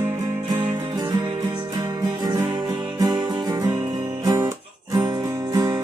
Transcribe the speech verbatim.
(no speech)